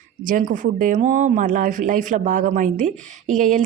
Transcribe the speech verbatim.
Junk food ఏమో మా life లైఫ్లో భాగమైంది. ఇక